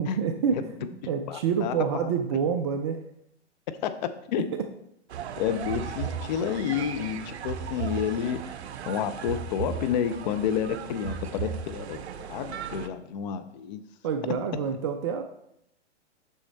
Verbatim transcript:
É duro de É tiro, matar, porrada e mano. bomba, né? É desse estilo aí. E, tipo assim, ele é um ator top, né? E quando ele era criança, parece que ele era gago, que eu já vi uma vez. Foi gago, então tem a